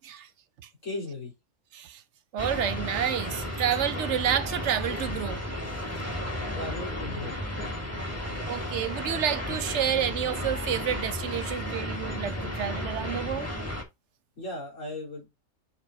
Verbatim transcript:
Occasionally. All right, nice. Travel to relax or travel to grow? Travel to grow. Okay, would you like to share any of your favorite destinations where you would like to travel around the world? Yeah, I would.